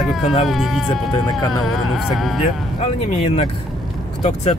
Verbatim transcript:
Tego kanału nie widzę, bo to jednak kanał o renówce głównie, ale niemniej jednak kto chce